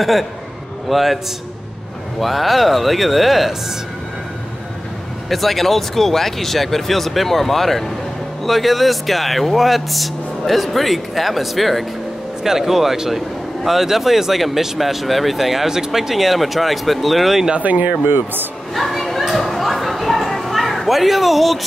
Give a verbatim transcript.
What? Wow, look at this. It's like an old school Wacky Shack, but it feels a bit more modern. Look at this guy, what? It's pretty atmospheric. It's kind of cool, actually. Uh, it definitely is like a mishmash of everything. I was expecting animatronics, but literally nothing here moves. Nothing moves. Also, we have an entire... Why do you have a whole